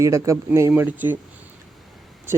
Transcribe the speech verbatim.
ഈടൊക്കെ name അടിച്ച്